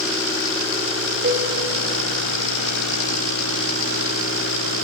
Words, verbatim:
(no speech)